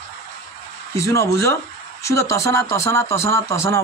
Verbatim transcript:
কিছু নবুঝো শুধু তসনা তসনা তসনা তসনা